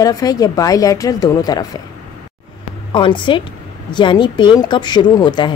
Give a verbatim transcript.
तरफ है या बायलैटरल दोनों तरफ है। ऑनसेट यानी पेन कब शुरू होता है,